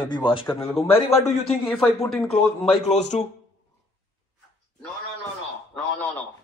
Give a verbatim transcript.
अभी वॉश करने लगो। Mary, what do you think if I put in close my close to? No no no no no no no